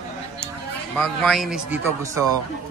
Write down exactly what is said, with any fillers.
Magmainis dito gusto